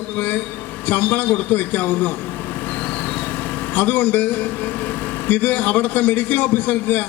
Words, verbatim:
ശമ്പളം കൊടുത്തു വയ്ക്കാവുന്നതാണ്. അതുകൊണ്ട് ഇത് അവിടുത്തെ മെഡിക്കൽ ഓഫീസറുടെ